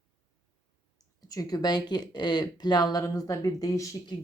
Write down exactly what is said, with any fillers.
Çünkü belki e, planlarınızda bir değişiklik